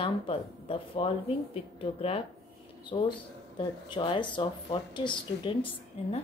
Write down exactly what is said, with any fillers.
example, the following pictograph shows the choice of forty students in a